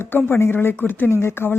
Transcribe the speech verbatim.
பக்கம் பணிகளை குறித்து நீங்கள் கவலை